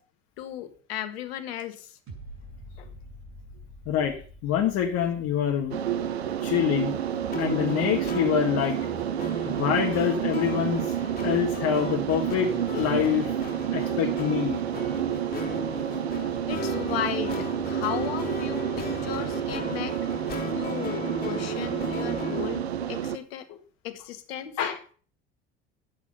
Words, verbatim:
to everyone else. Right. One second you are chilling, and the next you are like, why does everyone else have the perfect life expect me? It's wild how a few pictures can make you question your whole exist- existence.